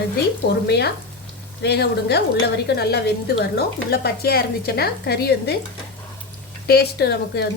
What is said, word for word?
அது பொறுமையாக வேக விடுங்க. உள்ள வரைக்கும் நல்லா வெந்து வரணும். உள்ள பச்சையாக இருந்துச்சுன்னா கறி வந்து டேஸ்ட்டு நமக்கு வந்து